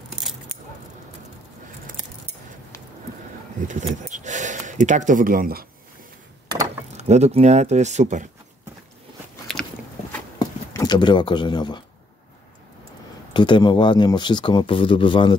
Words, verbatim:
I tutaj też. I tak to wygląda. Według mnie to jest super. Ta bryła korzeniowa. Tutaj ma ładnie, ma wszystko ma powydobywane.